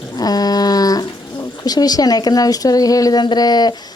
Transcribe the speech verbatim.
ಖುಷಿ ವಿಷಯನೇ. ಯಾಕಂದರೆ ನಾವು ಇಷ್ಟವರೆಗೆ ಹೇಳಿದಂದರೆ